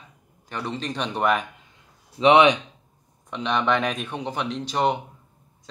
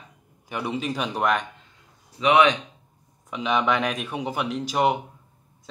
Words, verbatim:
theo đúng tinh thần của bài. Rồi, phần à, bài này thì không có phần intro.